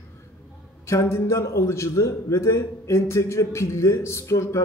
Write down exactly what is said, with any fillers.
Kendinden alıcılı ve de entegre pilli store